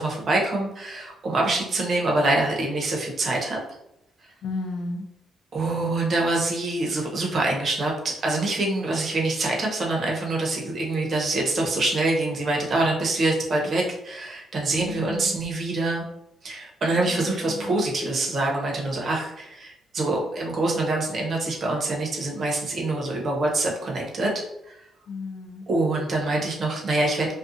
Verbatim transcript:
mal vorbeikommen, um Abschied zu nehmen, aber leider halt eben nicht so viel Zeit hat. Mhm. Und da war sie so super eingeschnappt. Also nicht wegen, dass ich wenig Zeit habe, sondern einfach nur, dass sie irgendwie, dass es jetzt doch so schnell ging. Sie meinte, ah, dann bist du jetzt bald weg, dann sehen wir uns nie wieder. Und dann habe ich versucht, was Positives zu sagen und meinte nur so, ach, so im Großen und Ganzen ändert sich bei uns ja nichts. Wir sind meistens eh nur so über WhatsApp connected. Mhm. Und dann meinte ich noch, naja, ich werde